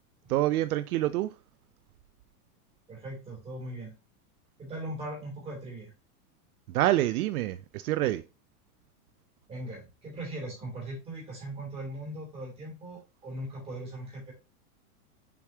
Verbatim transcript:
¿Todo bien, tranquilo tú? Perfecto, todo muy bien. ¿Qué tal un, par- un poco de trivia? Dale, dime, estoy ready. Venga, ¿qué prefieres? ¿Compartir tu ubicación con todo el mundo todo el tiempo o nunca poder usar un G P S?